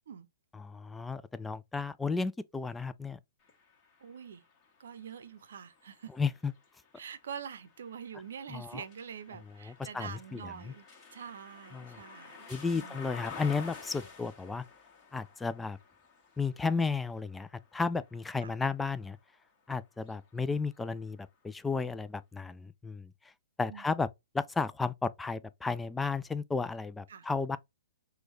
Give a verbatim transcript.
อืม อ๋อ แต่น้องกล้า โอ้ เลี้ยงกี่ตัวนะครับเนี่ย? อุ๊ย ก็เยอะอยู่ค่ะ อุ๊ย ก็หลายตัวออยะ อ๋ยู่เนี่ยแหละ อ เสียงก็เลยโอแ้บบโฮ ปรจะะสาดนังหน่เสียง อย ใช่ เออ อุ๊ย ดีจังเลยครับ อันเนี้ยแบบส่วนตัวแบบว่าอาจจะแบบมีแค่แมว อะไรเงี้ย อะ ถ้าแบบมีใครมาหน้าบ้าน เงี้ย อาจจะแบบไม่ได้มีกรณีแบบไปช่วย อะไรแบบนั้น อืม แต่ถ้าอืม แบบรักษาความปลอดภัยแบบภายในบ้าน เช่น ตัวอะไรแบบค่ะ เข้าบ้าน